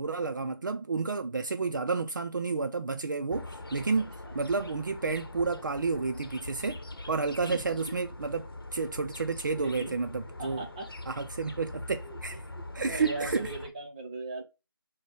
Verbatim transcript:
बुरा लगा, मतलब उनका वैसे कोई ज़्यादा नुकसान तो नहीं हुआ था, बच गए वो, लेकिन मतलब उनकी पैंट पूरा काली हो गई थी पीछे से, और हल्का सा शायद उसमें मतलब छोटे छोटे छेद हो गए थे, मतलब जो आग से नहीं हो जाते। अरे यार तुम कैसे काम करते हो यार।